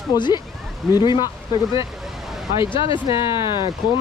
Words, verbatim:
文字ミルイマということで、はい、じゃあですね、こん